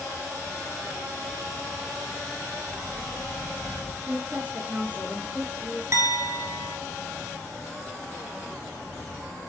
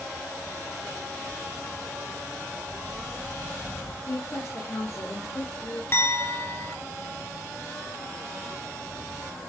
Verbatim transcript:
Please touch the console and click through.